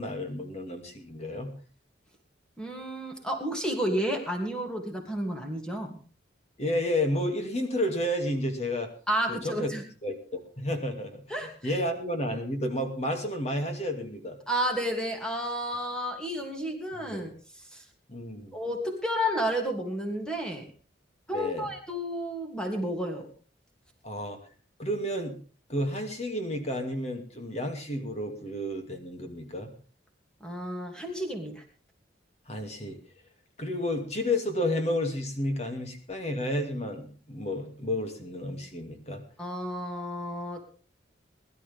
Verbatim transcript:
라면 먹는 음식인가요? 음, 어, 혹시 이거 예, 아니오로 대답하는 건 아니죠? 예, 예, 뭐, 이 힌트를 줘야지 이제 제가 아, 그 그쵸, 좁혀갈 그쵸. 수가 있죠. 예, 아니면 아닙니다. 막 말씀을 많이 하셔야 됩니다. 아, 네네. 아, 이 네. 음식은, 음, 어, 특별한 날에도 먹는데, 네. 평소에도 많이 먹어요. 어, 그러면 그 한식입니까? 아니면 좀 양식으로 분류되는 겁니까? 아, 한식입니다. 한식. 그리고 집에서도 해 먹을 수 있습니까? 아니면 식당에 가야지만 뭐 먹을 수 있는 음식입니까? 어,